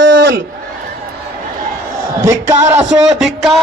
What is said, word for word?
धिक्कार असो धिक्कार.